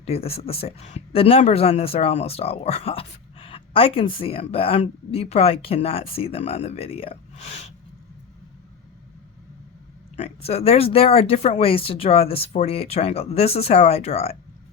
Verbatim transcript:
do this at the same. The numbers on this are almost all wore off. I can see them, but I'm you probably cannot see them on the video. Right. So there's there are different ways to draw this forty-eight triangle. This is how I draw it.